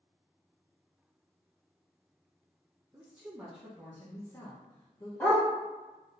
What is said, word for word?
It was too much for Thornton himself, who